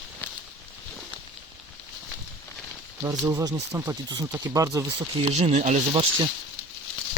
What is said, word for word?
Bardzo uważnie stąpać i tu są takie bardzo wysokie jeżyny, ale zobaczcie,